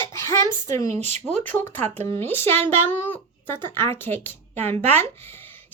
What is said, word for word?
hamster miniş bu. Çok tatlı miniş. Yani ben zaten erkek. Yani ben